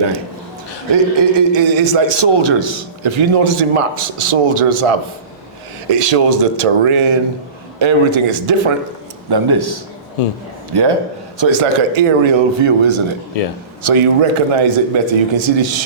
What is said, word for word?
It, it, it, it's like soldiers. If you notice in maps, soldiers have, it shows the terrain, everything is different than this. Hmm. Yeah? So it's like an aerial view, isn't it? Yeah. So you recognize it better. You can see the